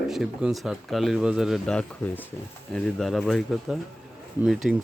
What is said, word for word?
শিবগঞ্জ হাট কালীর বাজারে ডাক হয়েছে, এরই ধারাবাহিকতা মিটিং